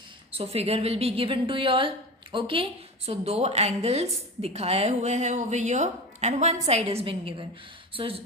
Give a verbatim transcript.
So figure will be given to you all. Okay, सो दो angles दिखाए हुए हैं over here and one side is been given. So